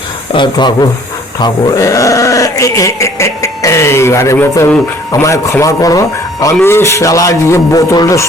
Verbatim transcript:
ঠাকুর ঠাকুর এইবারের মতন আমায় ক্ষমা করো, আমি শালা আজকে বোতলটা